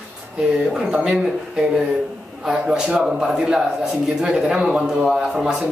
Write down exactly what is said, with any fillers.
Eh, bueno, también eh, lo ayuda a compartir las, las inquietudes que tenemos en cuanto a la formación